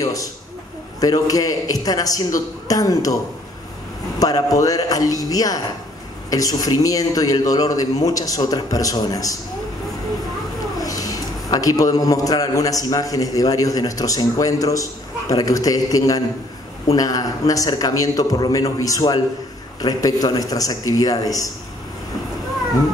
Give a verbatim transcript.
pero que están haciendo tanto para poder aliviar el sufrimiento y el dolor de muchas otras personas. Aquí podemos mostrar algunas imágenes de varios de nuestros encuentros para que ustedes tengan una, un acercamiento por lo menos visual respecto a nuestras actividades.